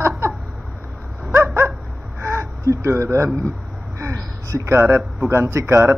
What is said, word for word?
Didoran sigaret bukan sigaret.